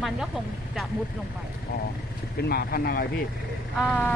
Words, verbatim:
มันก็คงจะมุดลงไปอ๋อเป็นหมาพันธุ์อะไรพี่อ่า